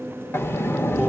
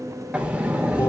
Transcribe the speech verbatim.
(no speech)